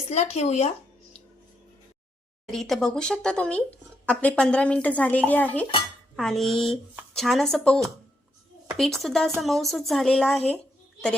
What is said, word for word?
ला ठेवूया. तर इथं बघू शकता तुम्ही आपले पंधरा मिनिटं झालेली आहेत आणि छान असं पौ पीठ सुद्धा असं मऊसूत झालेलं आहे.